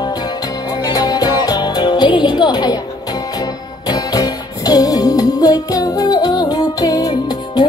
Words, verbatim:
Vậy cái diễn có hay à?